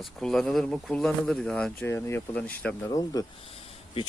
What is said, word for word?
Kullanılır mı? Kullanılır. Daha önce yani yapılan işlemler oldu.